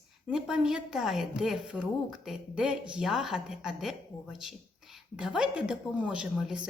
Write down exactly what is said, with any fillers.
Не пам'ятає, де фрукти, де ягоди, а де овочі. Давайте допоможемо лісовичам